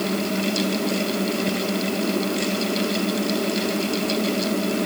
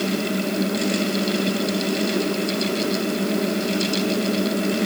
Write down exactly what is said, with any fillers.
(no speech)